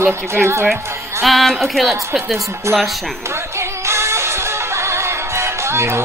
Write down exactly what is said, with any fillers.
look you're going for. Um, okay, let's put this blush on.